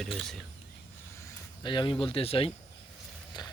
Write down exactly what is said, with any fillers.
হয়েছে। তাই আমি বলতে চাই